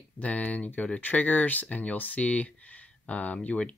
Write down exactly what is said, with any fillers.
then you go to triggers and you'll see um, you would